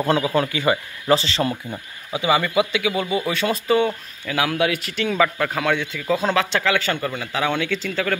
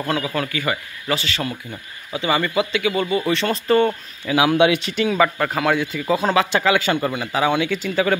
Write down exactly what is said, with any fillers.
কখনো কখনো কী হয়, লসের সম্মুখীন হয়। অথবা আমি প্রত্যেকে বলবো ওই সমস্ত নামদারি চিটিং বাটপার খামারিদের থেকে কখনো বাচ্চা কালেকশন করবে না। তারা অনেকে চিন্তা করে